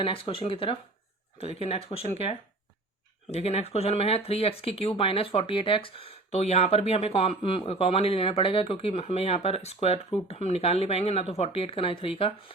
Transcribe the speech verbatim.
Next question की तरफ। तो देखिए नेक्स्ट क्वेश्चन क्या है। देखिए नेक्स्ट क्वेश्चन में है थ्री एक्स की cube minus forty eight x. तो यहाँ पर भी हमें कॉमन ही लेना पड़ेगा क्योंकि हमें यहाँ पर स्क्वायर रूट हम निकाल नहीं पाएंगे, ना तो फोर्टी एट का ना थ्री का।